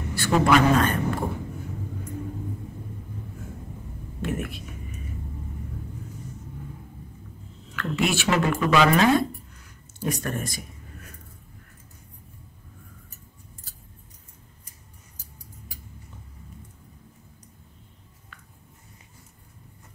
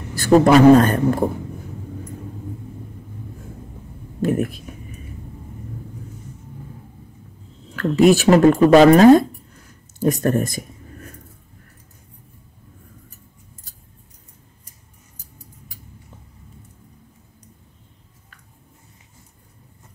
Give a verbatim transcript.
इसको बांधना है हमको। ये देखिए, तो बीच में बिल्कुल बांधना है इस तरह से।